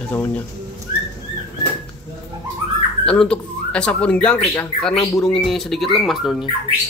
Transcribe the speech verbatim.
Daunnya. Dan untuk es saponing jangkrik ya, karena burung ini sedikit lemas daunnya,